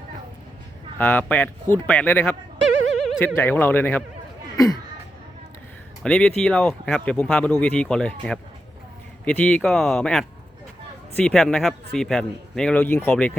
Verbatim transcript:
อ่าแปดคูณแปดเลยนะครับเซตใหญ่ของเราเลยนะครับ วันนี้เวทีเรานะครับเดี๋ยวผมพามาดูเวทีก่อนเลยนะครับเวทีก็ไม่อัดสี่แผ่นนะครับสี่แผ่นนี่เรายิงขอบเหล็ก